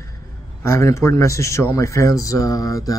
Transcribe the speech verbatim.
I have an important message to all my fans uh, that